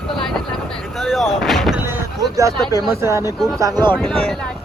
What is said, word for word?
इथं हॉटेल खूप जास्त फेमस आहे आणि खूप चांगलं हॉटेल आहे.